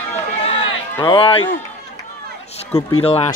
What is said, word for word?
All right. This could be the last.